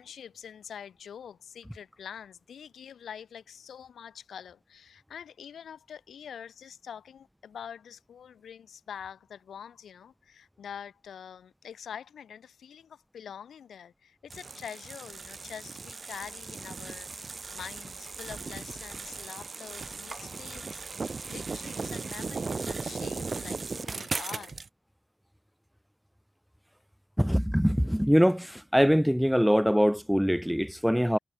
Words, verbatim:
friendships, inside jokes, secret plans. They gave life like so much color. And even after years, just talking about the school brings back that warmth, you know, that um, excitement and the feeling of belonging there. It's a treasure, you know, just we carry in our minds, full of lessons, laughter, mistakes, victories, and memories that shape like who we are. You know, I've been thinking a lot about school lately. It's funny how